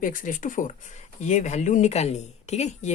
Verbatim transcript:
X raise to four, ये value निकालनी है, ठीक है। ये